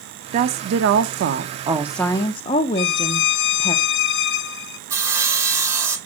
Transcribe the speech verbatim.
Thus did all thought, all science, all wisdom, pep